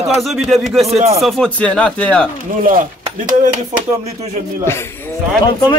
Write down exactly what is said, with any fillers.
Oiseau bi depuis que c'est sans frontière na terre. Nous là, il te des photos li toujours mis là.